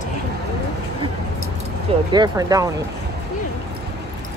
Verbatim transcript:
Feel different, don't it?